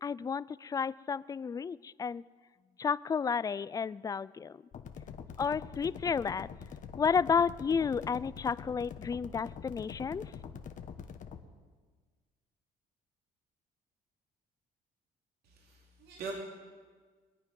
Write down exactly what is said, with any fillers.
I'd want to try something rich and chocolate in Belgium or Switzerland. What about you? Any chocolate dream destinations? Yep.